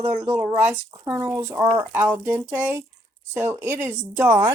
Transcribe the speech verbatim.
The little rice kernels are al dente, so it is done.